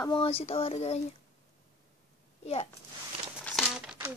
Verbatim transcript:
Mau ngasih tahu harganya. Ya, satu.